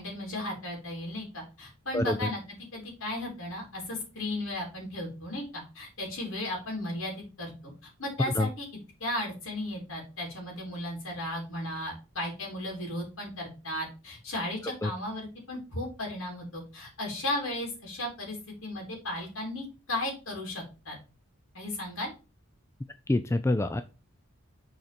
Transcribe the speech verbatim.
म्हणजे हाताळता येईल नाही का. पण बघा बरोबर. ना, कधी-कधी काय होतं ना, असं स्क्रीन वेळ आपण ठेवतो नाही का, त्याची वेळ आपण मर्यादित करतो. मग हो ना. त्यासाठी इतक्या अडचणी येतात. त्याच्यामध्ये मुलांचा राग म्हणा, काही-काही मुलं विरोध पण करतात. शाळेच्या बरोबर. कामावरती पण खूप परिणाम होतो. अशा वेळेस, अशा परिस्थितीमध्ये पालकांनी काय करू शकतात? काही सांगाल? नक्कीच. हे बघा